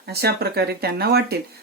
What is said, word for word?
अशा प्रकारे त्यांना वाटेल.